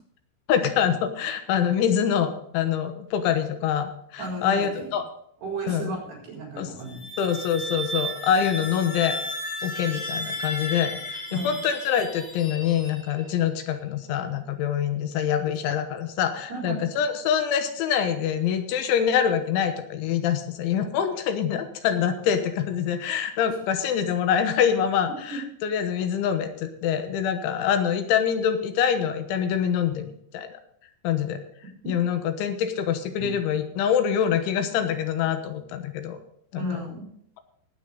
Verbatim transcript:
なんかあの、あの水のあのポカリとか、あの、ああいうの、オーエスワン だっけ、なんか、ね、そうそうそうそう、ああいうの飲んで OK みたいな感じで、で本当に辛いって言ってんのに、なんかうちの近くのさ、なんか病院でさ、やぶ医者だからさ、なんか そ, そんな室内で熱中症になるわけないとか言い出してさ、いや、本当になったんだってって感じで、なんか信じてもらえないまま、とりあえず水飲めって言って、で、なんか、あの、痛みど、痛いのは痛み止め飲んでみたいな感じで、いや、なんか点滴とかしてくれれば治るような気がしたんだけどなと思ったんだけど、なんか、うん